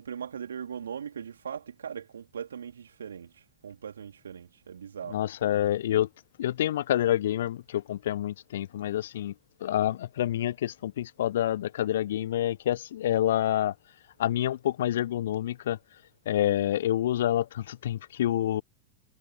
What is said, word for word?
comprei uma cadeira ergonômica de fato e, cara, é completamente diferente. Completamente diferente. É bizarro. Nossa, é, eu, eu tenho uma cadeira gamer que eu comprei há muito tempo, mas assim, a, pra mim a questão principal da, da cadeira gamer é que assim, ela, a minha é um pouco mais ergonômica. É, eu uso ela há tanto tempo que o